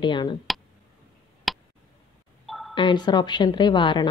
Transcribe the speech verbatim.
Answer option three വാരണ.